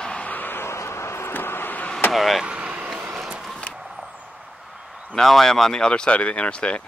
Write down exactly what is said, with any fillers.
All right. Now I am on the other side of the interstate.